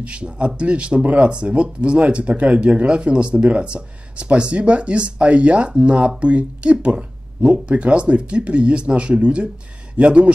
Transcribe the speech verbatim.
Отлично, отлично, братцы. Вот вы знаете, такая география у нас набирается. Спасибо из Айя-Напы, Кипр. Ну, прекрасно, и в Кипре есть наши люди. Я думаю,